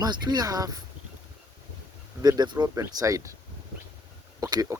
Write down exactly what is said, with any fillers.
Must we have the development side? Okay, okay.